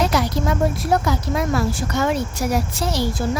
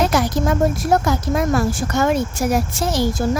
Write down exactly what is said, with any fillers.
কাকিমা বলছিল কাকিমার মাংস খাওয়ার ইচ্ছা যাচ্ছে, এই জন্য